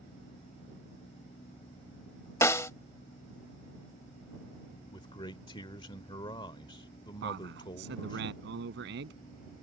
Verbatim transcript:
With great tears in her eyes, the mother ah, told said her... said the rat all over egg?